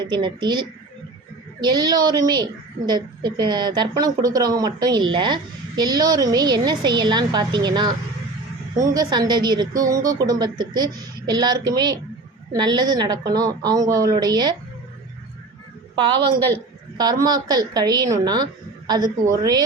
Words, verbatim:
தினத்தில் எல்லோருமே இந்த தர்ப்பணம் கொடுக்குறவங்க மட்டும் இல்லை, எல்லோருமே என்ன செய்யலான்னு பார்த்தீங்கன்னா, உங்கள் சந்ததியருக்கு உங்கள் குடும்பத்துக்கு எல்லாருக்குமே நல்லது நடக்கணும், அவங்களுடைய பாவங்கள் கர்மாக்கள் கழியணும்னா அதுக்கு ஒரே